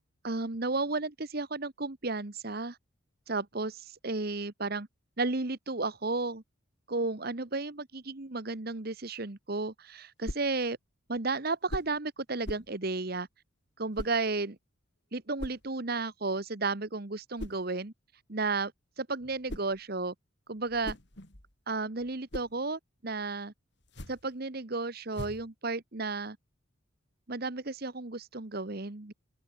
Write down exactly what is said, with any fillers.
Um, nawawalan kasi ako ng kumpiyansa. Tapos, eh, parang nalilito ako kung ano ba yung magiging magandang desisyon ko. Kasi mada napakadami ko talagang ideya. Kumbaga, eh, litong-lito na ako sa dami kong gustong gawin na sa pagnenegosyo. Kumbaga, um, nalilito ako na sa pagnenegosyo yung part na madami kasi akong gustong gawin.